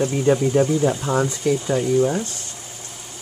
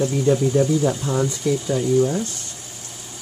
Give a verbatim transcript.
w w w dot pondscape dot u s.